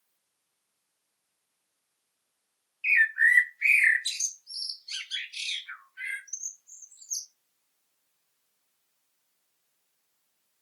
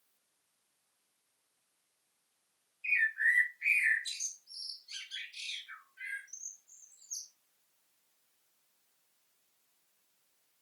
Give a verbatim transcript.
(no speech)